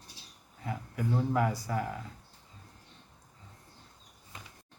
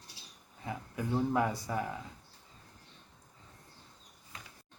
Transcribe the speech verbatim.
เป็นรุ่นบาซา